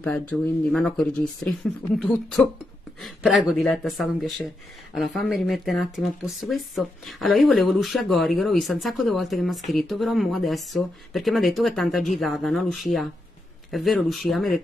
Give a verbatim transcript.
peggio, quindi Manocco registri con tutto. Prego Diletta, è stato un piacere. Allora fammi rimettere un attimo a posto questo. Allora io volevo Lucia Gori, che l'ho vista un sacco di volte che mi ha scritto, però mo adesso, perché mi ha detto che è tanta agitata, no Lucia? È vero Lucia? Mi ha detto